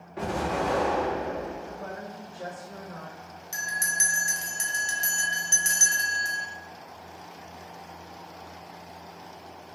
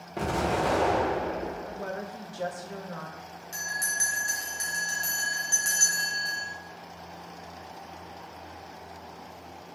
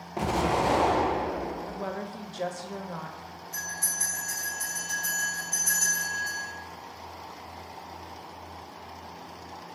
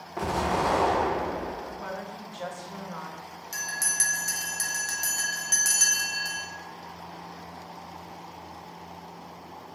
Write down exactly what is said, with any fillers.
Whether he just you or not.